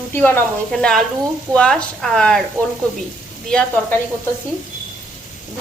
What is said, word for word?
রুটি বানাবো। এখানে আলু কোয়াশ আর ওলকপি দিয়া তরকারি করতেছি।